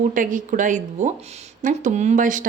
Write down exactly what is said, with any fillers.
ಊಟಗಿ ಕೂಡ ಇದ್ವು. ನಂಗೆ ತುಂಬ ಇಷ್ಟ